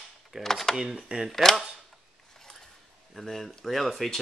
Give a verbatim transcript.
goes in and out. And then the other feature